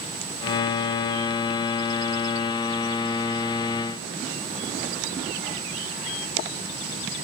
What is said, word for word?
(no speech)